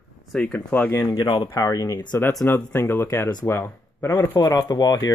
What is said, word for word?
so you can plug in and get all the power you need. So that's another thing to look at as well. But I'm going to pull it off the wall here.